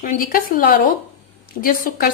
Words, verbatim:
عندي كاس لاروب ديال السكر